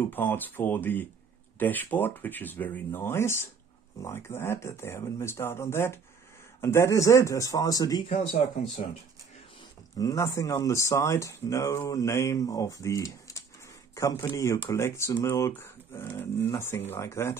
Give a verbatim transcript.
Two parts for the dashboard, which is very nice, like that, that they haven't missed out on that. And that is it, as far as the decals are concerned. Nothing on the side, no name of the company who collects the milk, uh, nothing like that.